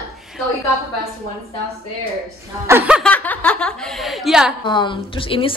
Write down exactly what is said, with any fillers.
So you got the best one. It's downstairs. Um, yeah. Um, terus ini